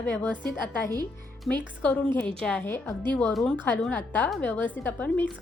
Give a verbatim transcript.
व्यवस्थित आता ही मिक्स करून घ्यायची आहे. अगदी वरून खालून आता व्यवस्थित आपण मिक्स